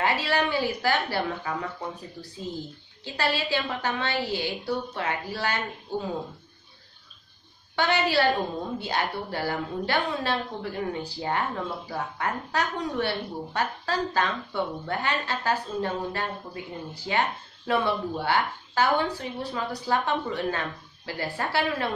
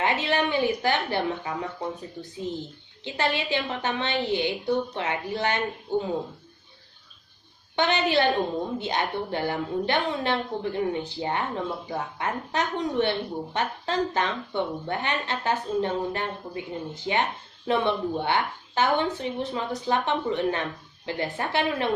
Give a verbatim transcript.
Peradilan militer dan Mahkamah Konstitusi. Kita lihat yang pertama yaitu peradilan umum. Peradilan umum diatur dalam Undang-Undang Republik Indonesia Nomor delapan Tahun dua ribu empat tentang perubahan atas Undang-Undang Republik Indonesia Nomor dua Tahun seribu sembilan ratus delapan puluh enam. Berdasarkan Undang-Undang